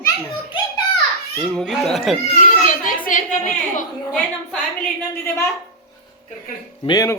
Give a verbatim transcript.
ನೀನು ಮುಗಿತಾ ನಮ್ಮ ಫ್ಯಾಮಿಲಿ ಇನ್ನೊಂದಿದೆ ಬಾ ಮೇನು